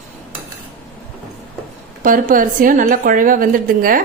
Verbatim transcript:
பருப்பு அரிசியும் நல்லா குழைவா வெந்துடுதுங்க.